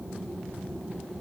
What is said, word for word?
(no speech)